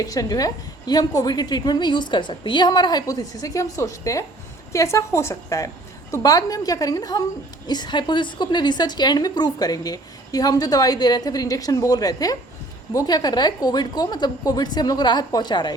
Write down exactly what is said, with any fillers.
Injection जो है ये हम कोविड के ट्रीटमेंट में यूज़ कर सकते हैं। ये हमारा हाइपोथेसिस है कि हम सोचते हैं कि ऐसा हो सकता है। तो बाद में हम क्या करेंगे ना, हम इस हाइपोथेसिस को अपने रिसर्च के एंड में प्रूव करेंगे कि हम जो दवाई दे रहे थे फिर इंजेक्शन बोल रहे थे वो क्या कर रहा है, कोविड को मतलब कोविड से हम लोग को राहत पहुंचा रहा है।